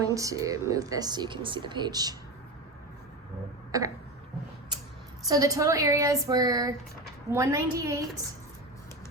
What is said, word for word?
I'm going to move this so you can see the page. Okay. So the total areas were one ninety-eight,